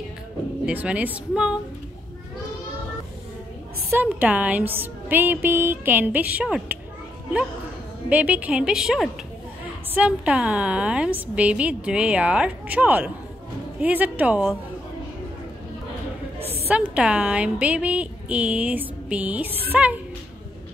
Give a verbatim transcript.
This one is mom. Sometimes baby can be short. Look, baby can be short. Sometimes baby they are tall. He is a tall. Sometimes baby is be shy.